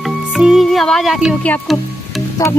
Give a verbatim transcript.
सी आवाज आती होगी आपको तो आप